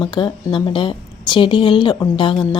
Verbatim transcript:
നമുക്ക് നമ്മുടെ ചെടികളിൽ ഉണ്ടാകുന്ന